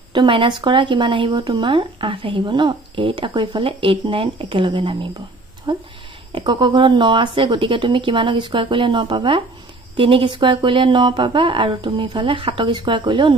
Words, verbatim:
তো মাইনাস কৰা কিমান আহিব তোমাৰ আঠ আহিব ন আঠ আকৌ ইফালে আঠ নয় একেলগে নামিব হল একক ঘৰত নয় আছে গতিকে তুমি কিমানক স্কয়াৰ কৰিলে নয় পাবা তিন ক স্কয়াৰ কৰিলে নয় পাবা আৰু তুমি ইফালে সাত ক স্কয়াৰ কৰিলেও